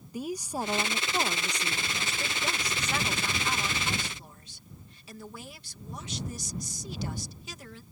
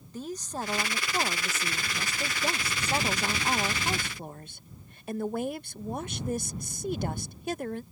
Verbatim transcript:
These settle on the floor of the sea just as dust settles on our house floors, and the waves wash this sea dust hither and